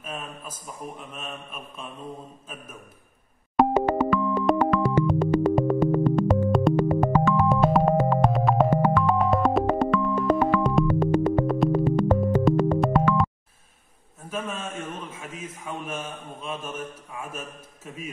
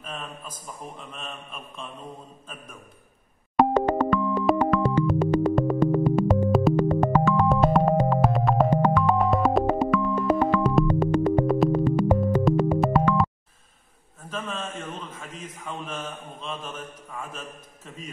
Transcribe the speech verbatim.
الآن أصبحوا أمام القانون الدولي. عندما يدور الحديث حول مغادرة عدد كبير